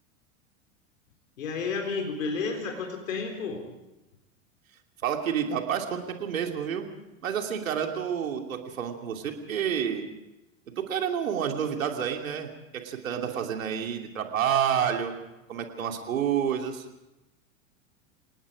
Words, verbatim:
E aí, amigo, beleza? Quanto tempo? Fala, querido. Rapaz, quanto tempo mesmo, viu? Mas assim, cara, eu tô, tô aqui falando com você porque eu tô querendo umas novidades aí, né? O que é que você tá anda fazendo aí de trabalho? Como é que estão as coisas?